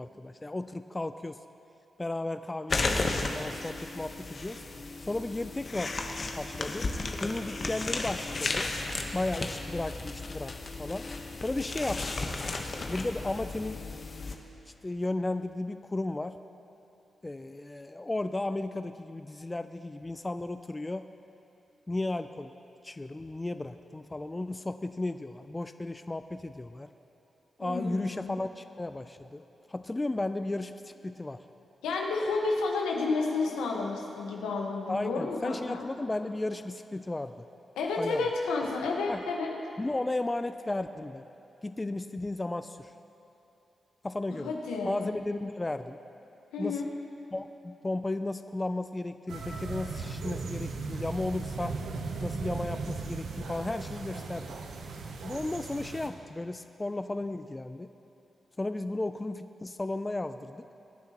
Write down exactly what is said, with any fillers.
arkadaşlar. Yani oturup kalkıyoruz. Beraber kahve içiyoruz. Sohbet muhabbet ediyoruz. Sonra bu geri tekrar başladı. Bunun dükkanları başladı. Bayağı iş bıraktı, iş bıraktı falan. Sonra bir şey yaptı. Burada da Amatem'in işte yönlendirdiği bir kurum var. Ee, orada Amerika'daki gibi, dizilerdeki gibi insanlar oturuyor. Niye alkol içiyorum, niye bıraktım falan. Onun sohbetini ediyorlar. Boş beleş muhabbet ediyorlar. Aa, hmm. Yürüyüşe falan çıkmaya başladı. Hatırlıyorum, bende bir yarış bisikleti var. Yani bir hobi falan edinmesini sağlamışsın gibi anladım. Aynen. Sen şey hatırladın, bende bir yarış bisikleti vardı. Evet hani, evet kanka, evet bak, evet. Bunu ona emanet verdim ben. Git dedim, istediğin zaman sür. Kafana göre. Hadi. Malzemelerini de verdim. Hı-hı. Nasıl pompayı nasıl kullanması gerektiğini, tekeri nasıl şişirmesi gerektiğini, yama olursa nasıl yama yapması gerektiğini falan her şeyi gösterdim. Ondan sonra şey yaptı, böyle sporla falan ilgilendi. Sonra biz bunu okulun fitness salonuna yazdırdık.